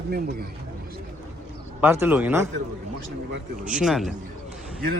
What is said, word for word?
Men bo'lgan. Bartel bo'lgan, a? Bartel bo'lgan. Mashinamga bartel bo'lgan. Tushunarli.